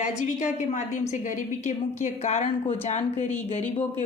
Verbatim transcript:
आजीविका के माध्यम से गरीबी के मुख्य कारण को जानकरी, गरीबों के